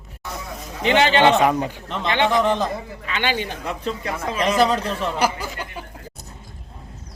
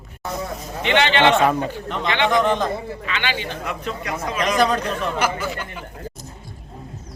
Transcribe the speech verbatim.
ಕೆಲಸ ಮಾಡ್ತೀವಿ